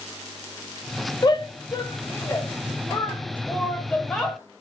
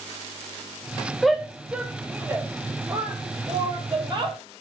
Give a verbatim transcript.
(no speech)